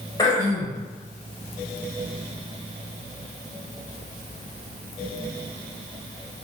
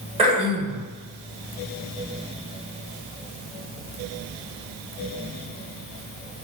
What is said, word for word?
(no speech)